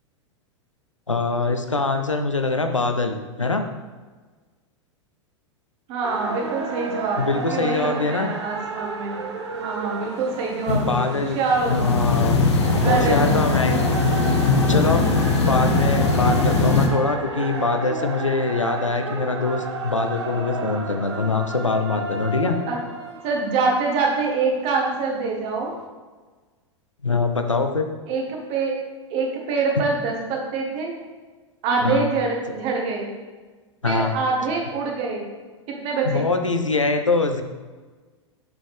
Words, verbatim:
आ, इसका आंसर मुझे लग रहा है बादल, है ना? हाँ बिल्कुल सही जवाब, बिल्कुल सही हरे जवाब दिया होते ना? हैं आसमान में। हाँ हाँ बिल्कुल सही जवाब दिया, बादल। होशियार हो तुम। हाँ, होशियार तो मैं ही हूँ। चलो, बाद में बात करता हूँ मैं थोड़ा, क्योंकि बादल से मुझे याद आया कि मेरा दोस्त बादल को मुझे फ़ोन करना था। मैं आपसे बाद में बात करता हूँ, ठीक है? अच्छा जाते जाते एक का आंसर दे जाओ। हाँ, बताओ फिर। एक पे एक पेड़ पर दस पत्ते थे, आधे हाँ। झड़ झड़ गए, फिर हाँ, आधे उड़ गए, कितने बचे? बहुत इजी है ये तो।